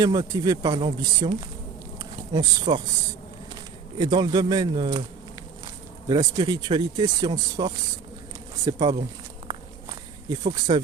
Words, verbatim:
Motivé par l'ambition, on se force. Et dans le domaine de la spiritualité, si on se force, c'est pas bon. Il faut que ça